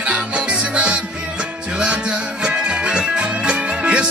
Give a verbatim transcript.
I'm gonna sit right till I die.